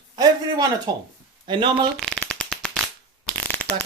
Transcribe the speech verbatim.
Everyone at home. A normal